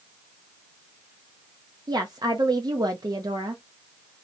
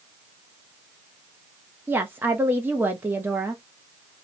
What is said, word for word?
Yes, I believe you would, Theodora.